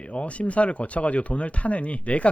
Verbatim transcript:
어, 심사를 거쳐가지고 돈을 타느니 내가